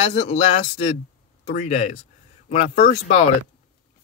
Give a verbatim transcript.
hasn't lasted three days. When I first bought it,